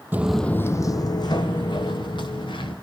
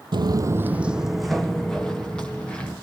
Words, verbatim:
(no speech)